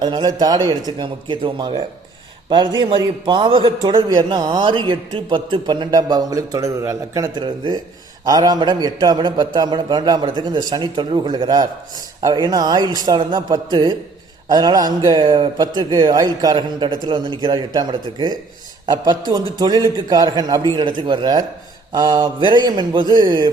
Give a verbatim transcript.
அதனால் தாடை எடுத்துக்க முக்கியத்துவமாக. அதே மாதிரி பாவக தொடர்பு யாருன்னா ஆறு எட்டு பத்து பன்னெண்டாம் பாவங்களுக்கு தொடர்பு வருகிறார். லக்கணத்திலிருந்து ஆறாம் இடம் எட்டாம் இடம் பத்தாம் இடம் பன்னெண்டாம் இடத்துக்கு இந்த சனி தொடர்பு கொள்கிறார். ஏன்னா ஆயுள் ஸ்தானம் தான் பத்து, அதனால் அங்கே பத்துக்கு ஆயுள் காரகன்ற இடத்துல வந்து நிற்கிறார். எட்டாம் இடத்துக்கு பத்து வந்து தொழிலுக்கு காரகன் அப்படிங்கிற இடத்துக்கு வர்றார். விரயம் என்பது